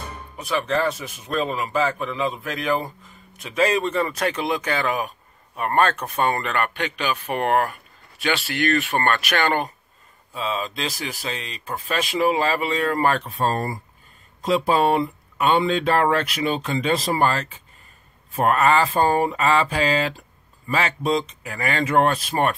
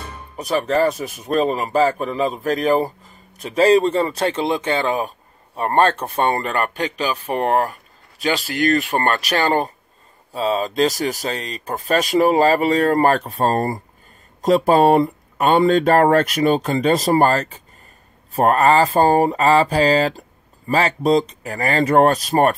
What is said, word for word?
What's up, guys? This is Will, and I'm back with another video. Today we're going to take a look at a, a microphone that I picked up for just to use for my channel. Uh, this is a professional lavalier microphone, clip-on omnidirectional condenser mic for iPhone, iPad, MacBook, and Android smartphone.